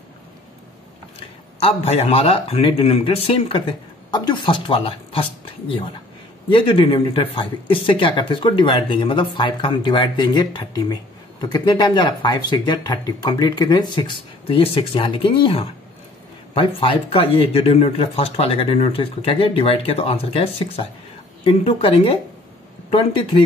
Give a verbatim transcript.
अब भाई हमारा हमने डिनोमिनेटर सेम करते, अब जो फर्स्ट वाला फर्स्ट ये वाला ये जो डिनोमिनेटर फाइव इससे क्या करते हैं, इसको डिवाइड देंगे, मतलब फाइव का हम डिवाइड देंगे थर्टी में, तो कितने टाइम जा रहा है, फाइव सिक्स जा थर्टी, कंप्लीट कितने सिक्स, तो ये सिक्स यहाँ लिखेंगे यहाँ भाई फाइव का ये जो डिनोमिनेटर फर्स्ट वाले का डिनोमिनेटर इसको क्या किया डिवाइड किया, तो आंसर क्या है सिक्स आए, इंटू करेंगे ट्वेंटी थ्री